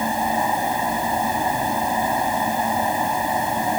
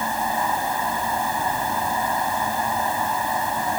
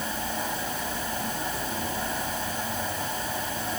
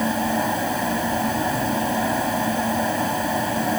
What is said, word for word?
(no speech)